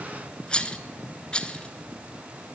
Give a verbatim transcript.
(no speech)